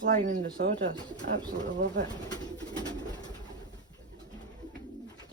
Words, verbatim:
flying in the sawdust. Absolutely love it.